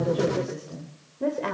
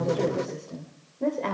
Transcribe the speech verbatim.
system. This